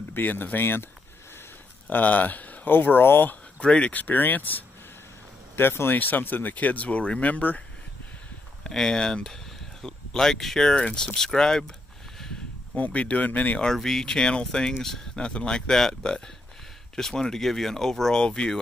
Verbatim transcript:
to be in the van. Uh, overall, great experience. Definitely something the kids will remember. And like, share, and subscribe. Won't be doing many R V channel things, nothing like that, but just wanted to give you an overall view.